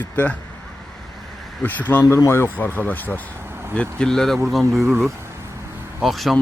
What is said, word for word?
Işıklandırma yok arkadaşlar. Yetkililere buradan duyurulur. Akşam